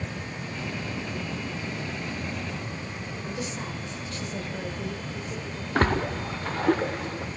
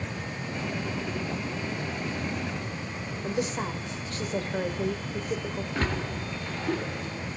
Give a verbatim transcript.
Besides, she said hurriedly, "it's difficult to do."